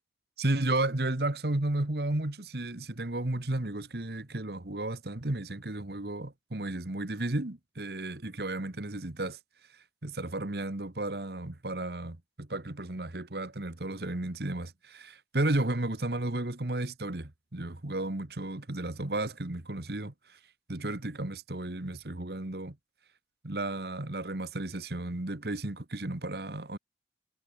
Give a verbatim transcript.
Sí, yo, yo el Dark Souls no lo he jugado mucho, sí, sí tengo muchos amigos que, que lo han jugado bastante, me dicen que es un juego, como dices, muy difícil eh, y que obviamente necesitas estar farmeando para, para, pues, para que el personaje pueda tener todos los earnings y demás. Pero yo jue- me gustan más los juegos como de historia. Yo he jugado mucho pues, de Last of Us, que es muy conocido. De hecho, ahorita me estoy, me estoy jugando la, la remasterización de Play cinco que hicieron para